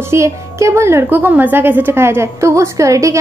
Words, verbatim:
सोचती है कि अब उन लड़कों को मजा कैसे चखाया जाए। तो वो सिक्योरिटी